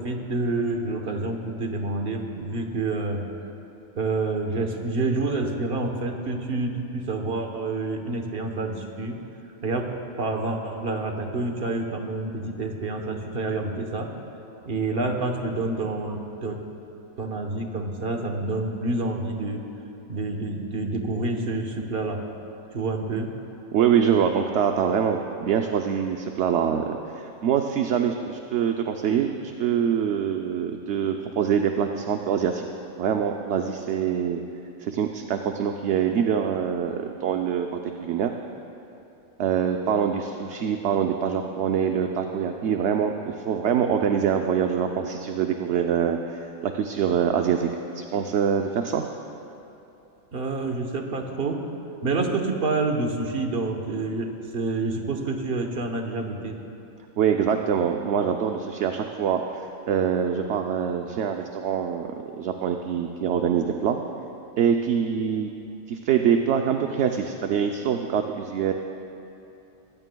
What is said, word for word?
Profite de l'occasion pour te demander, vu que euh, euh, j'ai j'ai toujours espéré en fait que tu, tu puisses avoir euh, une expérience là-dessus. Regarde, par exemple, la ratatouille, tu as eu quand même une petite expérience là-dessus, tu as regardé ça. Et là, quand tu me donnes ton, ton, ton avis comme ça, ça me donne plus envie de, de, de, de découvrir ce, ce plat-là. Tu vois un peu? Oui, oui, je vois. Donc, tu as, vraiment bien choisi ce plat-là. Moi, si jamais je je peux te conseiller, je peux euh, te proposer des plats qui sont un peu asiatiques. Vraiment, l'Asie, c'est c'est une- c'est un continent qui est leader euh, dans le côté culinaire. Euh, parlons du sushi, parlons des plats japonais, le takoyaki. Vraiment, il faut vraiment organiser un voyage au Japon si tu veux découvrir euh, la culture euh, asiatique. Tu penses euh, de faire ça? Euh, je sais pas trop. Mais lorsque tu parles de sushi, donc, euh, c'est- je suppose que tu, tu en as déjà goûté. Oui, exactement. Moi, j'adore le sushi. À chaque fois, euh, je pars euh, chez un restaurant euh, japonais qui, qui organise des plats et qui, qui fait des plats un peu créatifs. C'est-à-dire, il sort du cadre usuel